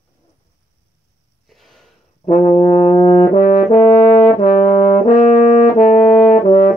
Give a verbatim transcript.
(no speech)